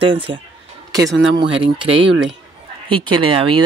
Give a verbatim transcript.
Hortensia, que es una mujer increíble y que le da vida